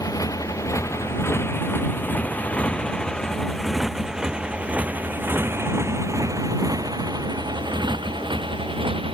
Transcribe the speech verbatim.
(no speech)